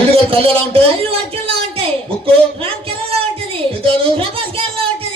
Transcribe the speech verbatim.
కళ్ళు ఎలా ఉంటాయి? ముక్కు